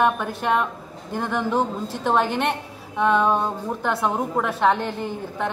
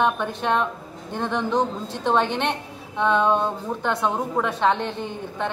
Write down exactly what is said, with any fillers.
ಪರೀಕ್ಷಾ ದಿನದಂದು ಮುಂಚಿತವಾಗಿಯೇ ಮೂರು ತಾಸು ಅವರು ಕೂಡ ಶಾಲೆಯಲ್ಲಿ ಇರ್ತಾರೆ.